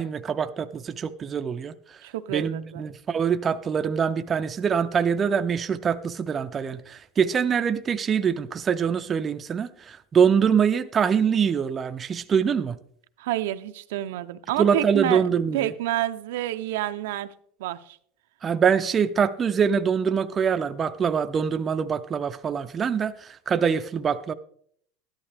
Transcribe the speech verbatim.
ve kabak tatlısı çok güzel oluyor. Çok Benim lezzetli. favori tatlılarımdan bir tanesidir. Antalya'da da meşhur tatlısıdır Antalya'nın. Geçenlerde bir tek şeyi duydum. Kısaca onu söyleyeyim sana. Dondurmayı tahinli yiyorlarmış. Hiç duydun mu? Hayır, hiç duymadım. Ama Çikolatalı pekme dondurmayı. pekmezli yiyenler var. Ha, ben şey tatlı üzerine dondurma koyarlar. Baklava, dondurmalı baklava falan filan da kadayıflı baklava.